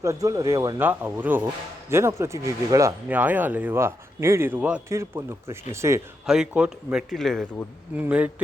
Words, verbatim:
ಪ್ರಜ್ವಲ್ ರೇವಣ್ಣ ಅವರು ಜನಪ್ರತಿನಿಧಿಗಳ ನ್ಯಾಯಾಲಯ ನೀಡಿರುವ ತೀರ್ಪನ್ನು ಪ್ರಶ್ನಿಸಿ ಹೈಕೋರ್ಟ್ ಮೆಟ್ಟಿಲೇರುವ ಮೆಟ್ಟಿ